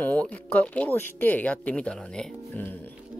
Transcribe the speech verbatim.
を一回下ろしてやってみたらね、うん。